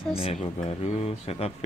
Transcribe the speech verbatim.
Ini baru setup